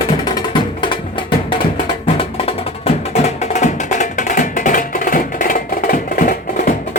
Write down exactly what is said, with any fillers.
(no speech)